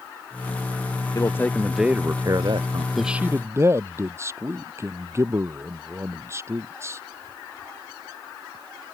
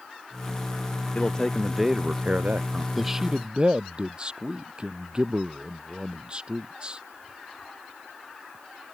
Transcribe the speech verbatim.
It'll take him a day to repair that. Huh? The sheeted dead did squeak and gibber in Roman streets.